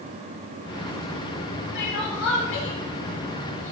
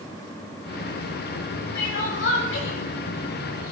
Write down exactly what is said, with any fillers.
They don't love me.